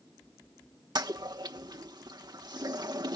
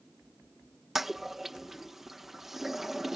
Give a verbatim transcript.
(no speech)